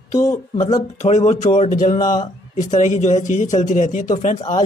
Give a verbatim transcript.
तो मतलब थोड़ी बहुत चोट जलना इस तरह की जो है चीज़ें चलती रहती हैं। तो फ्रेंड्स आज